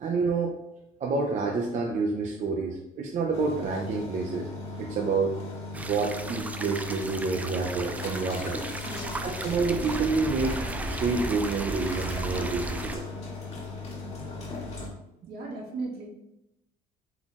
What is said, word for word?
And you know, about Rajasthan gives me stories. It's not about ranking places, it's about what each place gives you as traveler when you are there. And among the people you meet, really good memories and memories. Yeah, definitely.